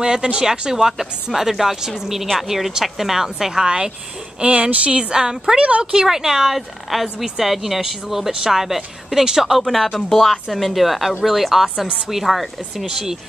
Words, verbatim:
with, and she actually walked up to some other dogs she was meeting out here to check them out and say hi. And she's um, pretty low-key right now, as, as we said, you know, she's a little bit shy, but we think she'll open up and blossom into a, a really awesome sweetheart as soon as she